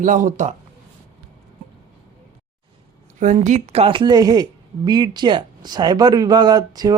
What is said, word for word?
होता. रणजित कासले हे बीडच्या सायबर विभागात सेवा